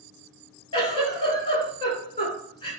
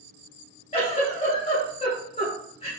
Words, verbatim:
(no speech)